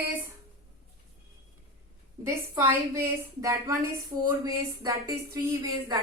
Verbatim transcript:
ways, this five ways, that one is four ways, that is three ways, that